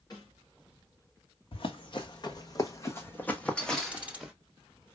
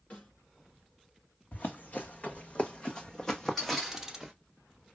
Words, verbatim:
(no speech)